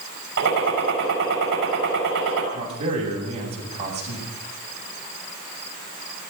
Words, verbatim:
Not very early, answered Constance.